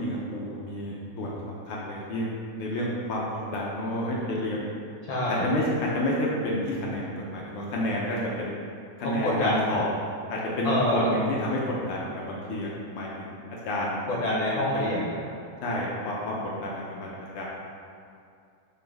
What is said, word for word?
โอ้โฮมีส่วนสำคัญเลยที่ในเรื่องความกดดันเพราะว่าเฮ้ยไปเรียนใช่อาจจะไม่ใช่อาจจะไม่ใช่เป็นที่คะแนนด้วยหมายถึงว่าคะแนนก็จะเป็นคะแนนเขากดดันการสอบอาจจะเป็นเอ่ส่วนหนึ่งอที่ทำให้กดดันแต่บางทีอะหมายถึงอาจารย์กดดันในห้องเรียนใช่ความความกดดันเนี่ยมันมาจาก